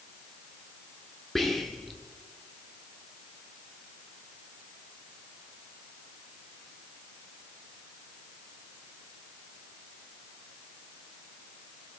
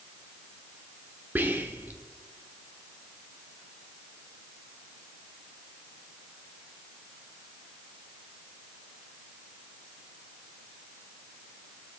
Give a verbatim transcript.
B.